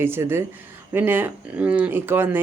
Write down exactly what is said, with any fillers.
കഴിച്ചത്. പിന്നെ ഇക്ക വന്നതിന്